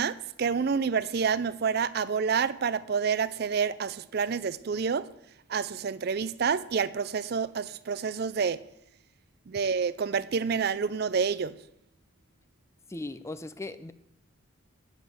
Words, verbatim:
que una universidad me fuera a volar para poder acceder a sus planes de estudios, a sus entrevistas y al proceso, a sus procesos de, de convertirme en alumno de ellos. Sí, o sea, es que